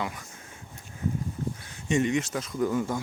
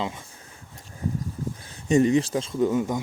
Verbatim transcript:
Там. І лівіше теж ходили там.